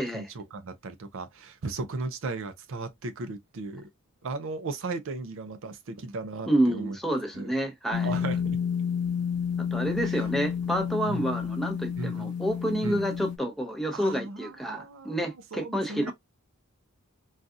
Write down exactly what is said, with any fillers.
緊張感だったりとか不測の事態が伝わってくるっていうあの抑えた演技がまた素敵だなって思います、うん、そうですね、はい、はい、あとあれですよね、パートワンはあの何といってもオープニングがちょっとこう予想外っていうかね、結婚式の